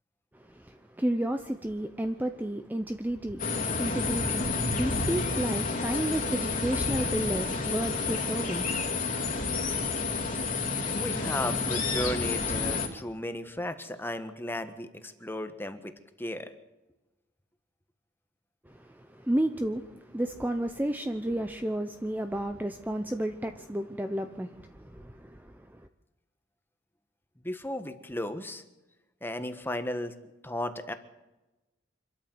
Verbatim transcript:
Curiosity, empathy, integrity, integrity. These feels like timeless educational pillars worth preserving. We have journeyed uh, through many facts. I'm glad we explored them with care. Me too. This conversation reassures me about responsible textbook development. Before we close, any final thought